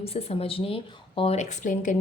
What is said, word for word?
से समझने और एक्सप्लेन करने